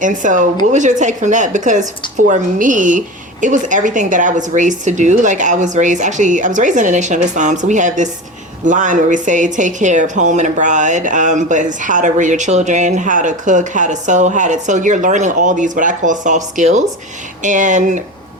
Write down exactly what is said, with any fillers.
And so what was your take from that? Because for me, it was everything that I was raised to do. Like I was raised, actually, I was raised in the Nation of Islam. So we have this line where we say, take care of home and abroad, um, but it's how to rear your children, how to cook, how to sew, how to, so you're learning all these, what I call soft skills. And